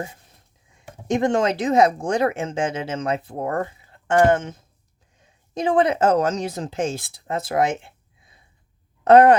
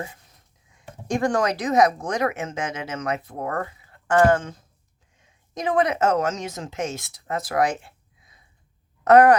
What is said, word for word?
even though I do have glitter embedded in my floor. Um, you know what? Oh, I'm using paste. That's right. All right.